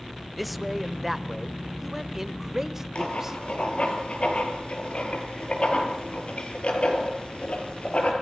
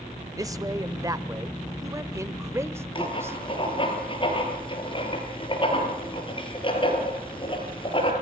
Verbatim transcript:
This way and that way, he went in great leaps.